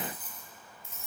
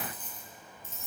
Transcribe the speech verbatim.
(no speech)